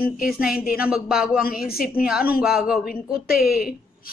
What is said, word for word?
In case na hindi na magbago ang isip niya, anong gagawin ko, te?